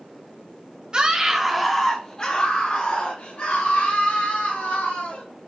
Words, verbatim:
(no speech)